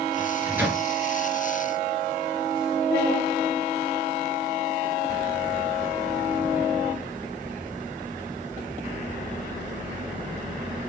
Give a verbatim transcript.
(no speech)